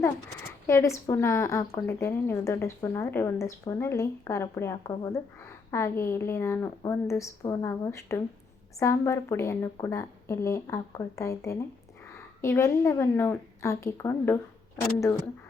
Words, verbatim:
ಎರಡು ಸ್ಪೂನ್ ಹಾಕ್ಕೊಂಡಿದ್ದೇನೆ. ನೀವು ದೊಡ್ಡ ಸ್ಪೂನ್ ಆದರೆ ಒಂದು ಸ್ಪೂನಲ್ಲಿ ಖಾರ ಪುಡಿ ಹಾಕ್ಕೋಬೋದು. ಹಾಗೆ ಇಲ್ಲಿ ನಾನು ಒಂದು ಸ್ಪೂನ್ ಆಗುವಷ್ಟು ಸಾಂಬಾರು ಪುಡಿಯನ್ನು ಕೂಡ ಇಲ್ಲಿ ಹಾಕ್ಕೊಳ್ತಾ ಇದ್ದೇನೆ. ಇವೆಲ್ಲವನ್ನು ಹಾಕಿಕೊಂಡು ಒಂದು